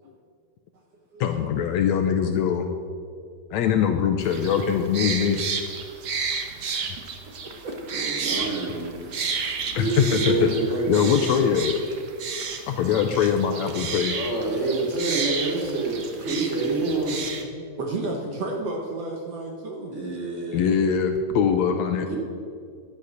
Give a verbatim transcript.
Oh my god, here y'all niggas go. I ain't in no group chat. Y'all can't even need me. Yo, what Trey at? I forgot Trey in my Apple Pay. But you got the Trey bucks last night too. Yeah, cool, uh, honey.